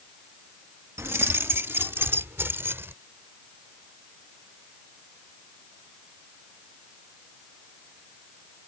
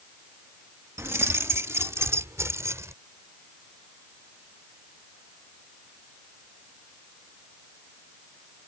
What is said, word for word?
(no speech)